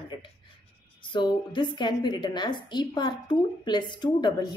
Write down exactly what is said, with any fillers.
So this can be written as e power two plus two w